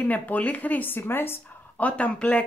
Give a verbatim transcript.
Είναι πολύ χρήσιμες όταν πλέκουμε